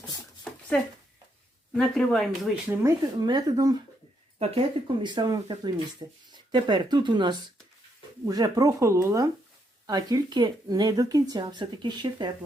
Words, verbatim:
Все. Накриваємо звичним методом, пакетиком і ставимо в тепле місце. Тепер тут у нас вже прохолола, а тільки не до кінця, все-таки ще тепло.